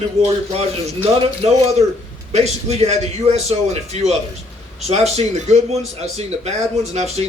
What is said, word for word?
Warrior Project. There's none, no other. Basically, you had the U S O and a few others. So I've seen the good ones, I've seen the bad ones, and I've seen